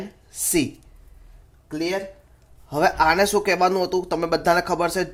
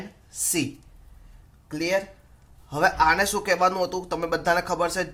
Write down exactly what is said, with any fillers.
C. Clear? હવે આને શું કહેવાનું હતું તમે બધાને ખબર છે,